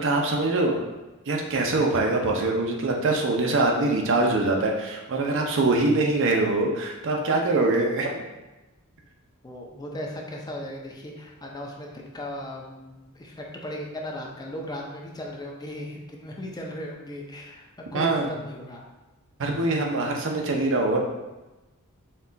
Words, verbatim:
तो आप समझ रहे हो यार, कैसे हो पाएगा पॉसिबल? मुझे तो लगता है सोने से आदमी रिचार्ज हो जाता है, और अगर आप सो ही नहीं रहे हो तो आप क्या करोगे? वो वो तो ऐसा कैसा हो जाएगा देखिए। अ, ना उसमें दिन का इफेक्ट पड़ेगा ना रात का, लोग रात में भी चल रहे होंगे दिन में भी चल रहे होंगे, अ, कोई हाँ, मतलब नहीं होगा। हर कोई हम हर समय चल ही रहा होगा।